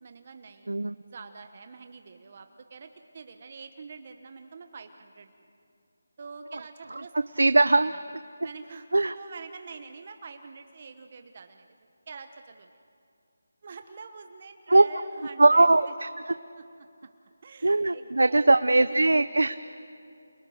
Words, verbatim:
मैंने कहा नहीं, हुँ, हुँ। ज़्यादा है, महँगी दे रहे हो आप। तो कह रहा है कितने देना है? एट हंड्रेड दे देना। मैंने कहा मैं फाइव हंड्रेड दूँगी। तो कह रहा अच्छा चलो सीधा हाँ। मैंने कहा तो मैंने कहा नहीं, नहीं, नहीं मैं फाइव हंड्रेड से एक रुपया भी ज़्यादा नहीं दे सकती। कह रहा अच्छा चलो ले लो। मतलब उसने twelve oh hundred wow! Say that is exactly amazing.